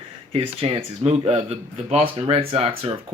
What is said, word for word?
his chances. Uh, the, the Boston Red Sox are, of course,